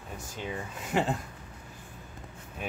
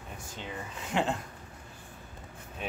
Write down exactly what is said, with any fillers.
is here.